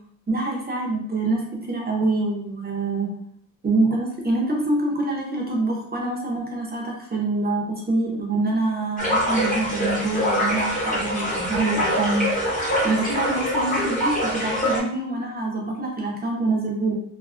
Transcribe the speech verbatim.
ده هيساعد ناس كتيرة أوي و وأنت بس يعني أنت بس ممكن كل عليك اللي تطبخ، وأنا مثلًا ممكن أساعدك في التصوير وإن أنا أصور الفيديو أو إن أنا أحضّر الأكونت، ولو في حاجة مثلًا ممكن تضيف أو تبعت لي عليهم وأنا هاضبّط لك الأكونت وأنزّله لك.